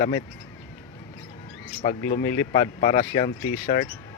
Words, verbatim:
damit. Pag lumilipad, para siyang t-shirt.